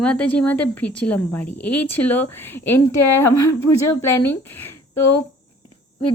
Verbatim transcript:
ঝিমাতে ঝিমাতে ফিরছিলাম বাড়ি। এই ছিল এন্টায়ার আমার পুজো প্ল্যানিং। তো